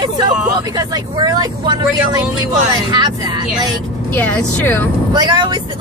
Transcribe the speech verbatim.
It's so cool because like we're like one of we're the only, only people one. that have that. Yeah. Like, yeah, it's true. Like I always.